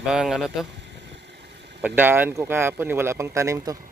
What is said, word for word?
Bang ano to? Pagdaan ko kahapon, eh, wala pang tanim to.